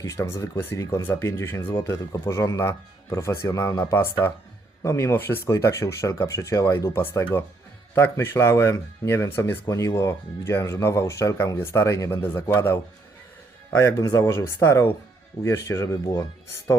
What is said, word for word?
jakiś tam zwykły silikon za pięćdziesiąt złotych, tylko porządna, profesjonalna pasta. No mimo wszystko i tak się uszczelka przecięła i dupa z tego. Tak myślałem, nie wiem co mnie skłoniło. Widziałem, że nowa uszczelka, mówię starej nie będę zakładał. A jakbym założył starą, uwierzcie, żeby było sto